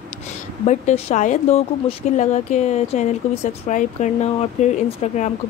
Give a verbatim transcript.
but शायद लोगों को मुश्किल लगा कि चैनल को भी सब्सक्राइब करना और फिर इंस्टाग्राम को